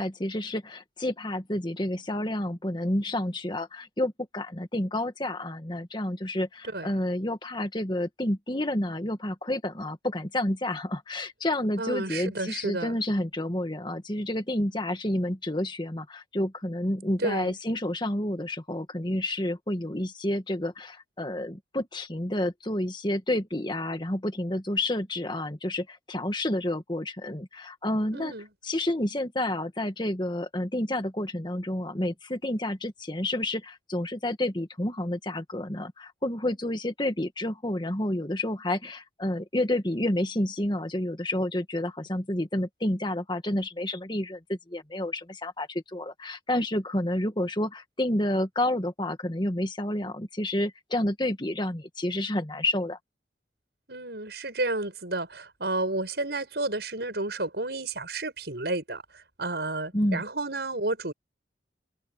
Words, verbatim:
呃，其实是既怕自己这个销量不能上去啊，又不敢呢定高价啊。那这样就是，对。呃，又怕这个定低了呢，又怕亏本啊，不敢降价。这样的纠嗯，结是的其实真是的。的是很折磨人啊。其实这个定价是一门哲学嘛，就可能你在对。新手上路的时候，肯定是会有一些这个，呃，不停地做一些对比啊，然后不停地做设置啊，就是调试的这个过程。呃，那嗯。其实你现在啊，在这个，呃，定价的过程当中啊，每次定价之前是不是总是在对比同行的价格呢？会不会做一些对比之后，然后有的时候还呃，越对比越没信心啊，就有的时候就觉得好像自己这么定价的话，真的是没什么利润，自己也没有什么想法去做了。但是可能如果说定得高了的话，可能又没销量，其实这样的对比让你其实是很难受的。嗯，是这样子的。呃，我现在做的是那种手工艺小饰品类的，呃，然嗯。后呢，我主